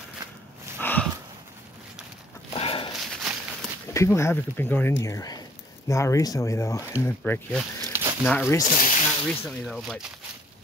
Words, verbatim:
People have been going in here. Not recently though, in the brick here. Not recently, not recently though, but